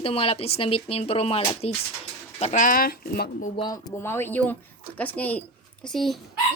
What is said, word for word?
Tumalapis na Bitmin Pro malapis para bumawi yung takas niya kasi